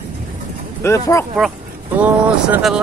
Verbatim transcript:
Eh, frog, frog. Oh, salah.